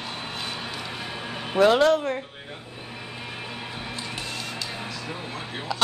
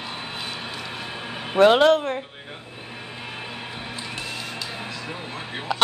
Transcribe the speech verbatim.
Roll over.